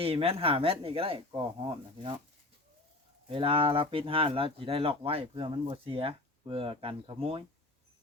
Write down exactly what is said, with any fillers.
สี่เมตรห้าเมตรนี่ก็ได้ก่อหอมนะพี่น้องเวลาเราปิดห้านเราจะได้ล็อกไว้เพื่อมันบ่เสียเพื่อกันขโมย